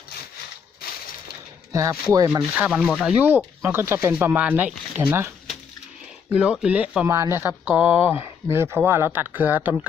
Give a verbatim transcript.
นะครับกล้วยมันถ้ามันหมดอายุมันก็จะเป็นประมาณนี้เห็นนะอิโลอิเละประมาณนี้ครับกอมีเพราะว่าเราตัดเครือต้น